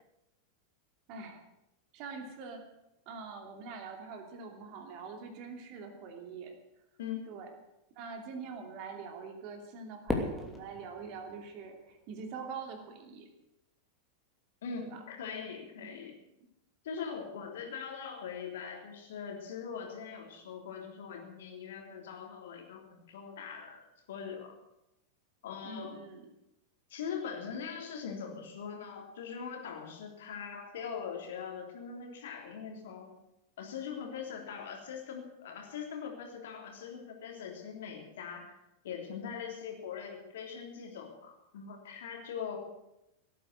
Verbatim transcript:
哎，上一次，嗯，我们俩聊天儿我记得我们好像聊了最真实的回忆。嗯，对，那今天我们来聊一个新的话题，我们来聊一聊就是你最糟糕的回忆，可以嗯，吧？可以可以，就是我最糟糕的回忆吧，就是其实我之前有说过，就是我今年一月份遭受了一个很重大的挫折。呃，嗯其实本身这个事情怎么说呢？就是因为导师他 fail 了学校的 tenure track，因为从 associate professor 到 assistant 呃 assistant professor 到 associate professor，其实每家也存在类似于国内飞升即走嘛。然后他就